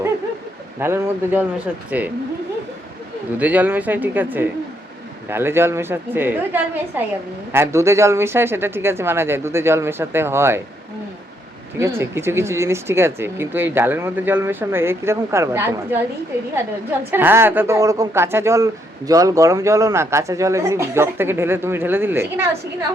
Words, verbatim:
ডালের মধ্যে জল মেশাচ্ছে, দুধে জল মেশাই ঠিক আছে, ডালে জল মেশাচ্ছে, হ্যাঁ দুধে জল মেশাই সেটা ঠিক আছে মানা যায়, দুধে জল মেশাতে হয় ঠিক আছে, কিছু কিছু জিনিস ঠিক আছে, কিন্তু এই ডালের মধ্যে জল মেশানো এই কিরকম কারবার তোমার? হ্যাঁ তা তো ওরকম কাঁচা জল, জল গরম জলও না, কাঁচা জল এমনি জগ থেকে ঢেলে তুমি ঢেলে দিলে